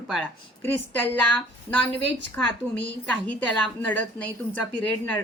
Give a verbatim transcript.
पाळा. क्रिस्टलला नॉनव्हेज खा तुम्ही, काही त्याला नडत नाही, तुमचा पिरियड